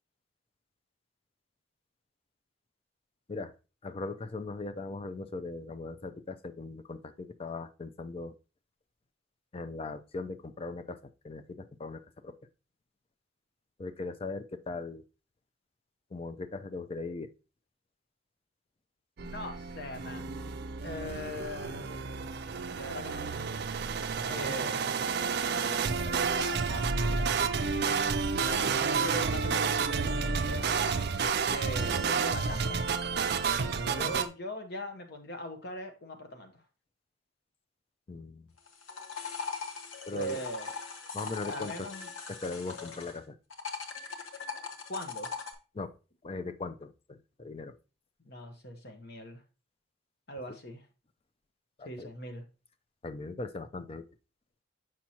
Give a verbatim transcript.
Mira, acuerdo que hace unos días estábamos hablando sobre la mudanza de tu casa y me contaste que estabas pensando en la opción de comprar una casa, que necesitas comprar una casa propia. Entonces quería saber qué tal, como en qué casa te gustaría vivir. No sé, man. Eh, yo, yo ya me pondría a buscar eh, un apartamento. Mm, Pero Eh, más o menos de a cuánto menos, te esperarías comprar la casa. ¿cuándo? No, eh, ¿de cuánto? Pues, de dinero. No sé, seis mil, algo Así. así. Ah, Sí, pero seis mil. al menos me parece bastante, ¿viste?